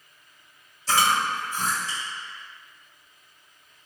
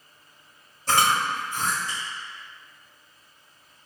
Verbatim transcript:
(no speech)